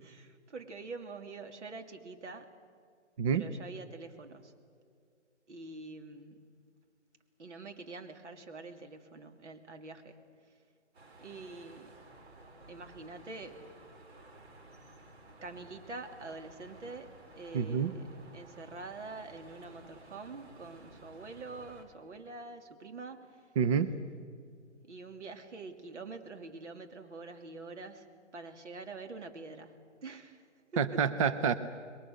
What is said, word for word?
Porque hoy hemos ido, yo era chiquita, pero Ujú. ya había teléfonos. Y, y no me querían dejar llevar el teléfono al, al viaje. Y imagínate, Camilita, adolescente, Ujú. eh, encerrada en una motorhome con su abuelo, su abuela, su prima, Ujú. y un viaje de kilómetros y kilómetros, horas y horas, para llegar a ver una piedra.